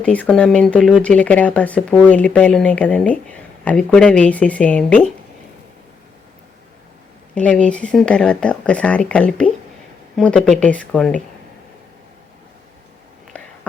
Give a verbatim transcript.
తీసుకున్న మెంతులు, జీలకర్ర, పసుపు, ఎల్లిపాయలు ఉన్నాయి కదండి, అవి కూడా వేసేసేయండి. ఇలా వేసేసిన తర్వాత ఒకసారి కలిపి మూత పెట్టేసుకోండి.